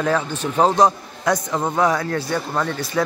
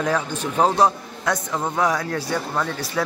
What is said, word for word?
لا يحدث الفوضى. أسأل الله أن يجزاكم عن الإسلام